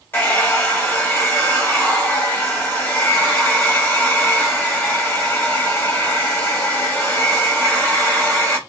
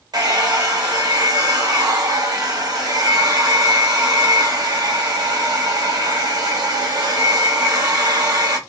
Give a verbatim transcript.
(no speech)